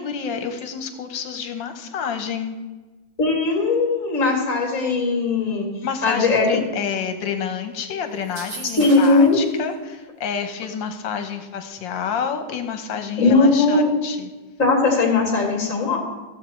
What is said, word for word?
guria, eu fiz uns cursos de massagem. Hum, massagem. Massagem adre... é, drenante, a drenagem Sim. linfática. É, fiz massagem facial e massagem hum. relaxante. Nossa, essas massagens são ó.